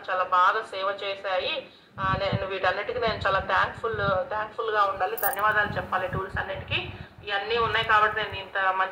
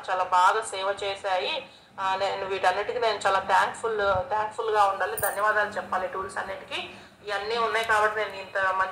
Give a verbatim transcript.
చాలా బాగా సేవ చేశాయి. నేను వీటన్నిటికీ నేను చాలా థ్యాంక్ఫుల్ థ్యాంక్ఫుల్గా ఉండాలి, ధన్యవాదాలు చెప్పాలి. టూల్స్ అన్నిటికీ ఇవన్నీ ఉన్నాయి కాబట్టి నేను ఇంత మంచి